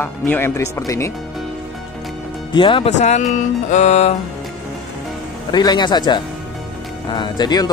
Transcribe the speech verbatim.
Mio M tiga seperti ini. Dia pesan uh, relaynya saja. Nah, jadi untuk